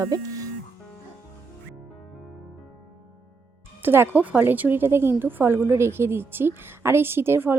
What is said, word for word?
হবে। তো দেখো ফলের ঝুড়িটাতে কিন্তু ফলগুলো রেখে দিচ্ছি। আর এই শীতের ফল